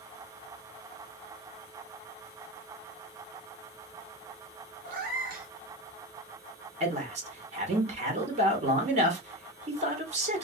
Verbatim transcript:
At last, having paddled about long enough, he thought of settling